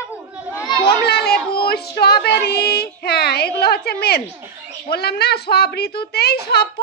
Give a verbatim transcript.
কমলা লেবু, স্ট্রবেরি, হ্যাঁ এগুলো হচ্ছে মেন। বললাম না সব ঋতুতেই সব